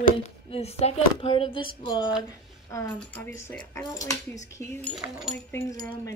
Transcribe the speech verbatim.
with the second part of this vlog. Um, obviously, I don't like these keys. I don't like things around my